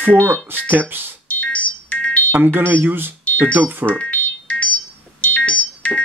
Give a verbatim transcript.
four steps, I'm gonna use the Doepfer.